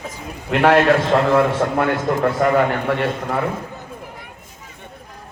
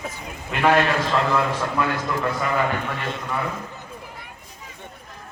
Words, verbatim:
వినాయక స్వామి వారు సన్మానిస్తూ ప్రసాదాన్ని అందజేస్తున్నారు.